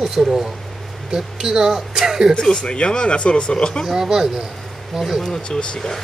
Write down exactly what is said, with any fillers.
そろそろデッキがそうですね、山がそろそろやばいね、まずい山の調子が。